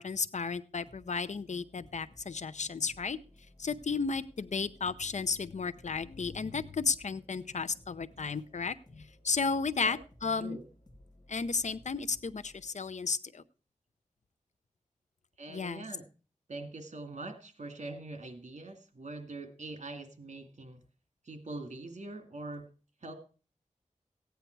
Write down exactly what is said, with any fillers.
transparent by providing data backed suggestions, right? So team might debate options with more clarity and that could strengthen trust over time, correct? So with that, um and the same time it's too much resilience too. And Yes. yeah, thank you so much for sharing your ideas whether A I is making people lazier or help